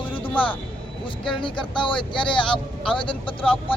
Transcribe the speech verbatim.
વિરુદ્ધમાં ઉશ્કેરણી કરતા હોય ત્યારે આ આવેદનપત્રો આપવા